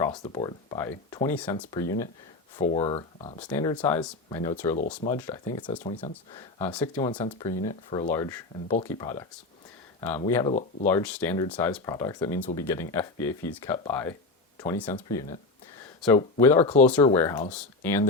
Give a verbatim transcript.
across the board by twenty cents per unit for um, standard size. My notes are a little smudged. I think it says twenty cents. Uh, sixty-one cents per unit for large and bulky products. Um, we have a large standard size product. That means we'll be getting F B A fees cut by twenty cents per unit. So with our closer warehouse and the